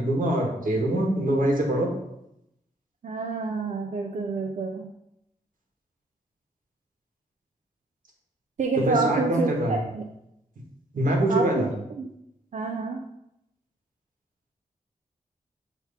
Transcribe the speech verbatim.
ഇടുമ്പോ ചെയ്തുമ്പോ ഇന്ന് വായിച്ച പടം ठीक है तो मैं स्टार्ट कौन कर रहा हूँ मैं पूछूं पहले हाँ हाँ